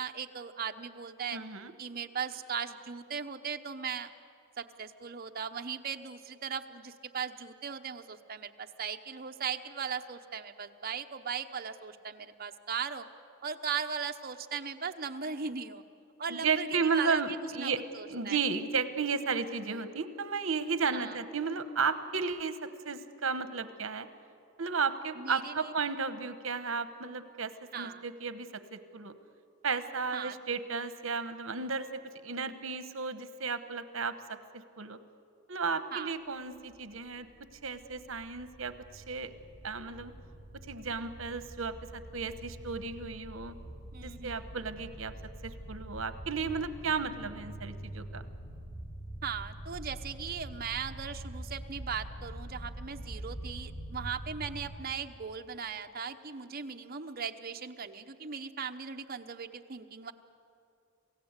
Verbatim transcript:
एक आदमी बोलता है हुँ, हुँ। कि मेरे पास काश जूते होते तो मैं सक्सेसफुल होता। वहीं पे दूसरी तरफ जिसके पास जूते होते हैं वो सोचता है मेरे पास साइकिल हो, साइकिल वाला सोचता है मेरे पास बाइक हो, बाइक वाला सोचता है मेरे पास कार हो और कार वाला सोचता है मेरे पास लैम्बोर्गिनी हो और एग्ज़ैक्टली लैम्बोर्गिनी वाला भी मतलब कुछ ना ये कुछ सोचता जी, है। एग्ज़ैक्टली ये सारी चीज़ें होती हैं। तो मैं यही जानना हाँ, चाहती हूँ मतलब आपके लिए सक्सेस का मतलब क्या है? मतलब आपके मेरे आपका लिए पॉइंट ऑफ व्यू क्या है? आप मतलब कैसे हाँ, समझते हो कि अभी सक्सेसफुल हो? पैसा, हाँ, स्टेटस या मतलब अंदर से कुछ इनर पीस हो जिससे आपको लगता है आप सक्सेसफुल हो? मतलब आपके लिए हाँ। कौन-सी चीज़ें हैं? कुछ ऐसे साइंस या कुछ अ, मतलब कुछ एग्ज़ाम्पल्स जो आपके साथ कोई ऐसी स्टोरी हुई हो? हुँ, जिससे हुँ। आपको लगे कि आप सक्सेसफुल हो? आपके लिए मतलब क्या मतलब है इन सारी चीज़ों का? हाँ, तो जैसे कि मैं अगर शुरू से अपनी बात करूँ जहाँ पे मैं ज़ीरो थी, वहाँ पे मैंने अपना एक गोल बनाया था कि मुझे मिनिमम ग्रेजुएशन करनी है क्योंकि मेरी फैमिली थोड़ी कंज़र्वेटिव थिंकिंग वा